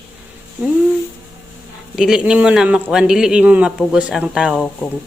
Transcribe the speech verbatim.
Hmm. Dili nimo na makuan, dili nimo mapugos ang tao kung